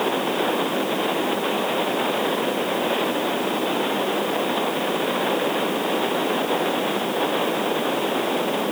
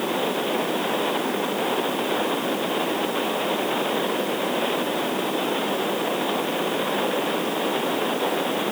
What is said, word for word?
(no speech)